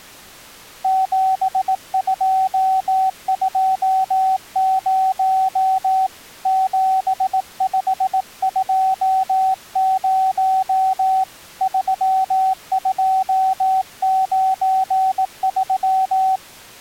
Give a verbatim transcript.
(no speech)